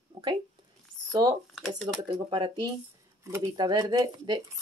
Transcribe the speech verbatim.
¿Ok? So, eso es lo que tengo para ti. Budita verde de